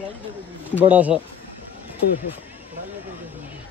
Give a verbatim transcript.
बड़ा सा